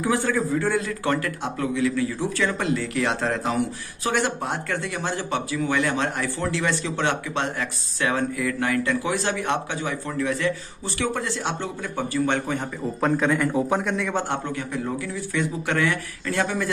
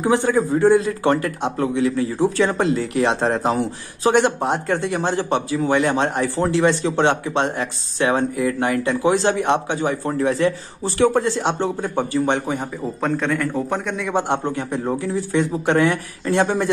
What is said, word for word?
मैं इस तरह के वीडियो रिलेटेड कंटेंट आप लोगों के लिए अपने यूट्यूब चैनल पर लेके आता रहता हूं। सो गाइस, अब बात करते हैं कि हमारा जो पबजी मोबाइल है, हमारे आईफोन डिवाइस के ऊपर आपके पास x seven eight nine ten कोई सा भी आपका जो आईफोन डिवाइस है उसके ऊपर जैसे आप लोग अपने पबजी मोबाइल को यहाँ पे ओपन करें एंड ओपन करने के बाद आप लोग यहाँ पे लॉग इन विद फेसबुक कर रहे हैं एंड यहाँ पे मैं